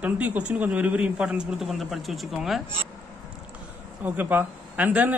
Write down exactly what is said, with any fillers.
Twenty question கொஞ்சம் very very importance கொடுத்து கொஞ்சம் படிச்சு வச்சுக்கோங்க. ஓகேப்பா. And then